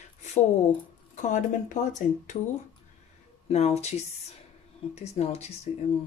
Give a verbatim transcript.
four cardamom pods and two naaldjies. What is naaldjies? Um,